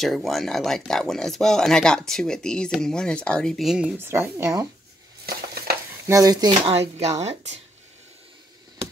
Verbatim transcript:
Nectar one. I like that one as well. And I got two of these, and one is already being used right now. Another thing I got